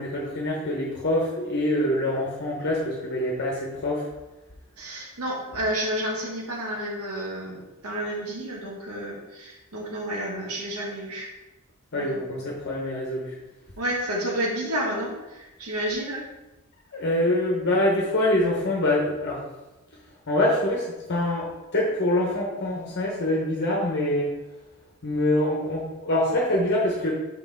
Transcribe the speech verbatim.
l'école primaire que les profs et euh, leurs enfants en classe parce qu'il n'y avait pas assez de profs. Non, euh, je n'enseignais pas dans la même, euh, dans la même ville, donc, euh, donc non, ouais, bah, je ne l'ai jamais eu. Ouais, donc comme ça le problème est résolu. Ouais, ça devrait être bizarre, non? J'imagine. Euh, bah, des fois, les enfants, bah, alors, en vrai, je trouvais que c'est- enfin, peut-être pour l'enfant concerné, ça va être bizarre, mais, mais en- en- alors c'est vrai que c'est bizarre parce que